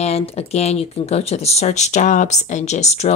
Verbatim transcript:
And again, you can go to the search jobs and just drill